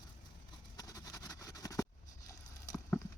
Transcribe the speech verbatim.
(no speech)